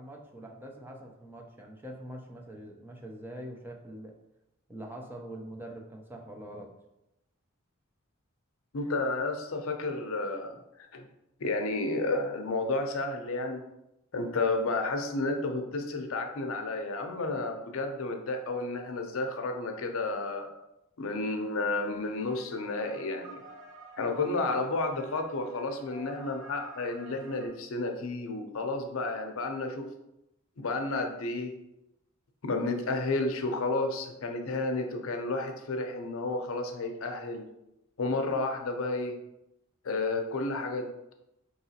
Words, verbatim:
الماتش والاحداث اللي حصلت في الماتش، يعني شايف الماتش مثلا ماشي ازاي، وشايف اللي حصل والمدرب كان صح ولا غلط؟ انت يا اسطى فاكر آه، يعني آه، الموضوع سهل يعني. انت ما حاسس ان انت بتتصل تعكنن عليا يا عم؟ انا بجد متضايق قوي ان احنا ازاي خرجنا كده من آه، من نص النهائي يعني. احنا كنا على بعد خطوة خلاص من ان احنا نحقق اللي احنا نفسنا فيه وخلاص بقى، يعني بقى لنا شوف بقى لنا قد ايه ما بنتأهلش، وخلاص كانت هانت وكان الواحد فرح إن هو خلاص هيتأهل، ومرة واحدة بقى إيه، آه كل حاجة